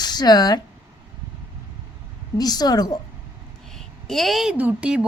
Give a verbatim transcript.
ষার বিসর্গ এই দুটি